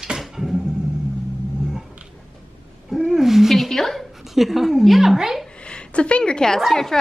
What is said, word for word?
Can you feel it? Yeah. Yeah, right? It's a finger cast. Here, try.